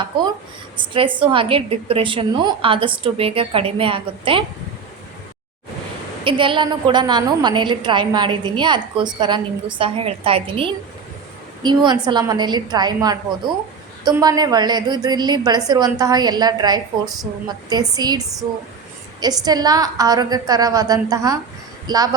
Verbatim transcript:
ಸಾಕು, ಸ್ಟ್ರೆಸ್ಸು ಹಾಗೆ ಡಿಪ್ರೆಷನ್ನು ಆದಷ್ಟು ಬೇಗ ಕಡಿಮೆ ಆಗುತ್ತೆ. ಇದೆಲ್ಲನೂ ಕೂಡ ನಾನು ಮನೆಯಲ್ಲಿ ಟ್ರೈ ಮಾಡಿದ್ದೀನಿ, ಅದಕ್ಕೋಸ್ಕರ ನಿಮಗೂ ಸಹ ಹೇಳ್ತಾ ಇದ್ದೀನಿ. ನೀವು ಒಂದು ಸಲ ಮನೆಯಲ್ಲಿ ಟ್ರೈ ಮಾಡ್ಬೋದು, ತುಂಬಾ ಒಳ್ಳೆಯದು. ಇದರಲ್ಲಿ ಬಳಸಿರುವಂತಹ ಎಲ್ಲ ಡ್ರೈ ಫ್ರೂಟ್ಸು ಮತ್ತು ಸೀಡ್ಸು ಎಷ್ಟೆಲ್ಲ ಆರೋಗ್ಯಕರವಾದಂತಹ ಲಾಭ